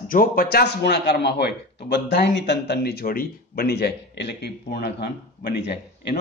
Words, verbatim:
જો પચાસ ગુણાકારમાં હોય તો બધાયની તંતનની જોડી બની જાય એટલે કે પૂર્ણઘન બની જાય. એનો